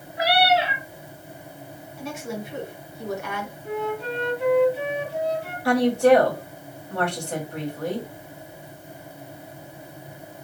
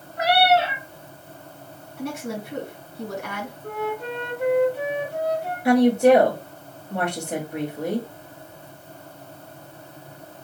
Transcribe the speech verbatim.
An excellent proof, he would add. How do you do? Marcia said briefly.